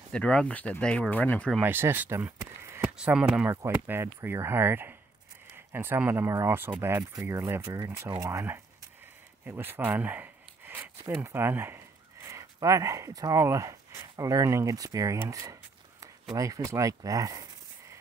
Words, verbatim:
the drugs that they were running through my system, some of them are quite bad for your heart, and some of them are also bad for your liver and so on. It was fun. It's been fun. But it's all a, a learning experience. Life is like that.